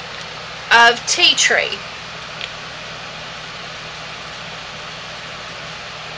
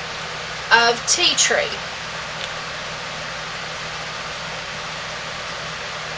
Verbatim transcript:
of tea tree.